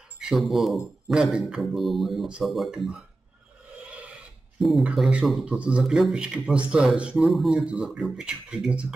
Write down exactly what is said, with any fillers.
чтобы мягенько было моим собакам. Ну, хорошо бы тут заклепочки поставить, но нету заклепочек, придется